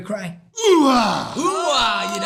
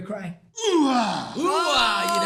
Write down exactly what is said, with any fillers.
Cry. Ooh, ah, ooh, ah, you know.